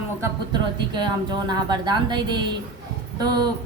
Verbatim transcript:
का पुत्र होती कि हम जो ना वरदान दे दे तो